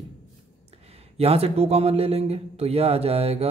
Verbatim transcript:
यहाँ से two common ले लेंगे तो यह आ जाएगा